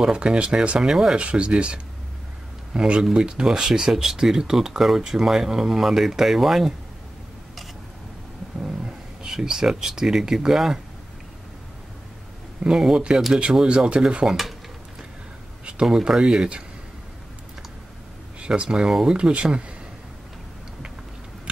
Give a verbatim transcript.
Конечно, я сомневаюсь, что здесь может быть двадцать шестьдесят четыре. Тут, короче, модель Тайвань. шестьдесят четыре гига. Ну вот я для чего взял телефон. Чтобы проверить. Сейчас мы его выключим.